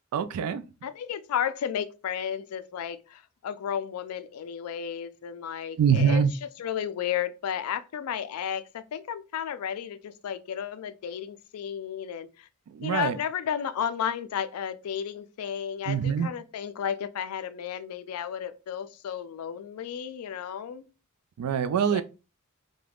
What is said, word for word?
Okay. I think it's hard to make friends as like a grown woman anyways, and like it, it's Mhm. just really weird. But after my ex, I think I'm kind of ready to just like get on the dating scene. And you know, I've Right. never done the online di- uh, dating thing. I do kind Mhm. of think like if I had a man, maybe I wouldn't feel so lonely, you know. Right. Well, it